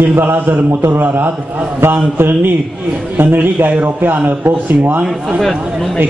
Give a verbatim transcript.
Silva Lazar, Motorul Arad, va întâlni în Liga Europeană Boxing One